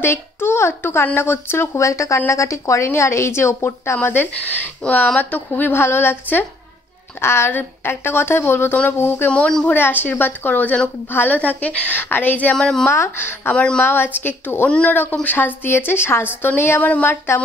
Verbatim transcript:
একটু একটু কান্না করছিল, খুব একটা কান্নাকাটি করেনি। আর এই যে ওপরটা আমাদের, আমার তো খুবই ভালো লাগছে। আর একটা কথাই বলবো, তোমরা বুকুকে মন ভরে আশীর্বাদ করো, যেন খুব ভালো থাকে। আর এই যে আমার মা, আমার মাও আজকে একটু অন্যরকম সাজ দিয়েছে, সাজ তো নেই আমার মার তেমন,